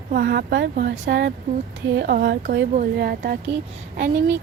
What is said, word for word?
वहाँ पर बहुत सारा भूत थे और कोई बोल रहा था कि एनिमी